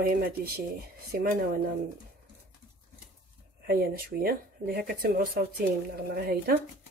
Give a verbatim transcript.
هي هادي شي سيمانه وانا عيانه شويه اللي هكا تسمعوا صوتي من الغنغه هيدا